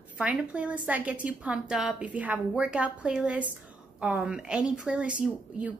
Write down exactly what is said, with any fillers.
Find a playlist that gets you pumped up. If you have a workout playlist, um, any playlist you, you